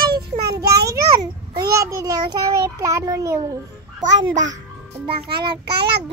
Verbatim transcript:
Guys, manjairon. Kuya, dilaw sa may plano niyo. Puan ba? Bakalag-kalag.